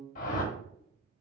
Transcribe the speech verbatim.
(no speech)